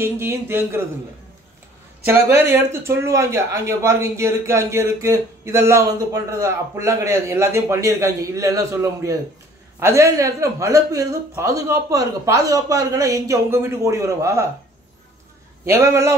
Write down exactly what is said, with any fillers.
எங்கேயும் தேங்குறது இல்லை. சில பேர் எடுத்து சொல்லுவாங்க, அங்கே பாருங்க இங்கே இருக்குது அங்கே இருக்குது இதெல்லாம் வந்து பண்ணுறது, அப்படிலாம் கிடையாது. எல்லாத்தையும் பண்ணியிருக்காங்க, இல்லைன்னா சொல்ல முடியாது. அதே நேரத்தில் மழை பெய்யுறது பாதுகாப்பாக இருக்குது. பாதுகாப்பாக இருக்குன்னா எங்கே உங்கள் வீட்டுக்கு ஓடி வரவா? எவெல்லாம்